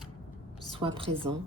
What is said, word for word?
Sois présent.